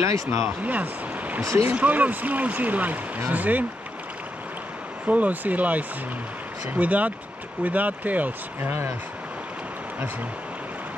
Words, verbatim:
Nice now. Yes. You see? It's full of small sea lice. Yeah. You see? Full of sea lice. Mm. Without, without tails. Yes. I see.